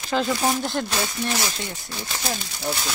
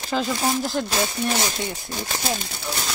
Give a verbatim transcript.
ছয়শো পঞ্চাশের ড্রেস নিয়ে বসে গেছি বুঝছেন।